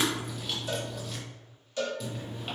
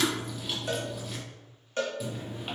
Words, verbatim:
(no speech)